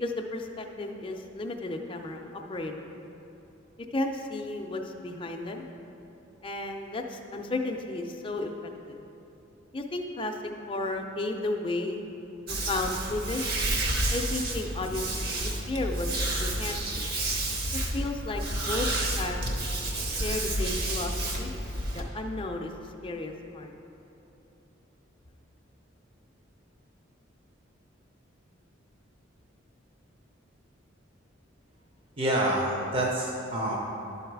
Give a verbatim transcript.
because the perspective is limited to camera operator. You can't see what's behind them, and that uncertainty is so effective. You think classic horror paved the way for found footage by teaching audiences to fear what they can't see. It feels like both styles share the same philosophy. The unknown is the scariest part. Yeah, that's uh,